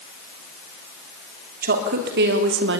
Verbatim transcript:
chocolate veal with some